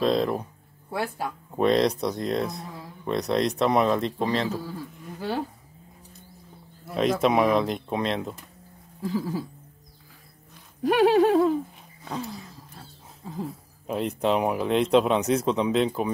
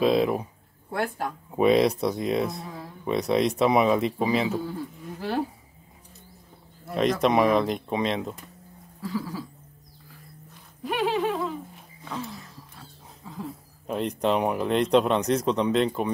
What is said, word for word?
pero... Cuesta. Cuesta, así es. Uh-huh. Pues ahí está Magalí comiendo. Uh-huh. Ahí está Magalí comiendo. Ahí está Magalí, ahí está Francisco también comiendo.